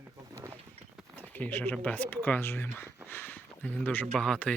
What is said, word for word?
Такий жеребець показуємо. Він дуже багато